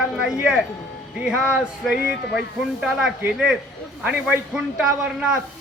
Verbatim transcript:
नाहीये, बिहार सहित वैकुंठाला गेलेत आणि वैकुंठावरना